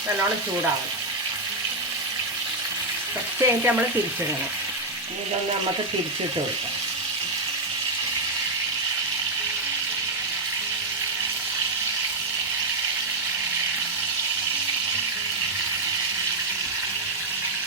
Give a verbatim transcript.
നല്ലോണം ചൂടാവണം. കുറച്ച് കഴിഞ്ഞിട്ട് നമ്മൾ തിരിച്ചിടണം. ഇതൊന്ന് നമുക്ക് തിരിച്ചിട്ട് കൊടുക്കാം.